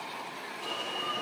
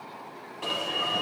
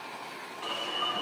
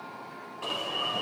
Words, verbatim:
(no speech)